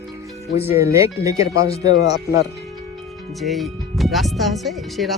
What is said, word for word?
ওই যে লেক লেকের পাশ দিয়ে আপনার যেই রাস্তা আছে সেই